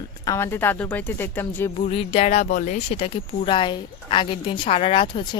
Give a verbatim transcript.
আমাদের দাদুর বাড়িতে দেখতাম যে বুড়ির ডেরা বলে, সেটাকে পুরায় আগের দিন সারা রাত হচ্ছে